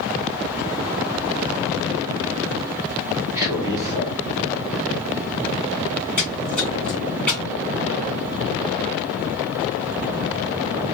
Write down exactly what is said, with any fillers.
chorizo.